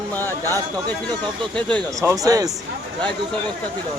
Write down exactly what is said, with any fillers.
যা স্টকে ছিল সব তো শেষ হয়ে গেল। সব শেষ, প্রায় দুশো বস্তা ছিল।